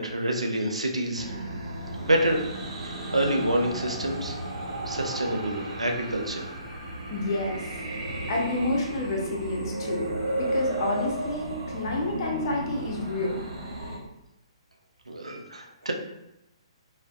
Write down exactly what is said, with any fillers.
resilient cities, better early warning systems, sustainable agriculture. Yes, and emotional resilience too. Because honestly, climate anxiety is real. Well, t-